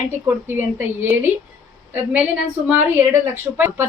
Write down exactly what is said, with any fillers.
guarantee ಕೊಡ್ತೀವಿ ಅಂತ ಹೇಳಿ ಅದ್ಮೇಲೆ ನಾನು ಸುಮಾರು ಎರಡು ಲಕ್ಷ ರೂಪಾಯಿ